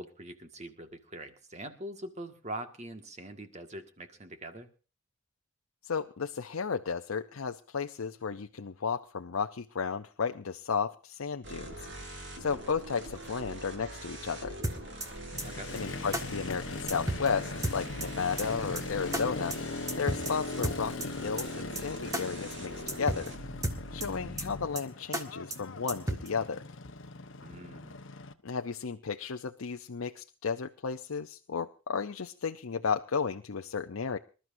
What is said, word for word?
where you can see really clear examples of both rocky and sandy deserts mixing together? So, the Sahara Desert has places where you can walk from rocky ground right into soft sand dunes. So, both types of land are next to each other. Okay. And in parts of the American Southwest, like Nevada or Arizona, there are spots where rocky hills and sandy areas mix together, showing how the land changes from one to the other. Mm. Have you seen pictures of these mixed desert places, or are you just thinking about going to a certain area?